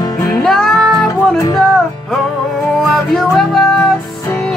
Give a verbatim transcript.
And I wanna know, have you ever